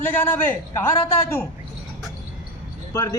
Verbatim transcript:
ले जाना बे, कहाँ रहता है तू?